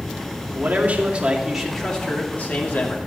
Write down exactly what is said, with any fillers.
Whatever she looks like, you should trust her the same as ever.